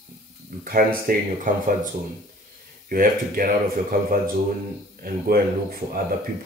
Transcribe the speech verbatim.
you can't stay in your comfort zone. You have to get out of your comfort zone and go and look for other people